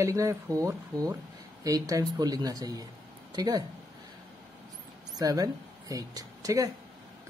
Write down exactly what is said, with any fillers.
लिखना है four four eight times four लिखना चाहिए, ठीक है, सेवन एट, ठीक है।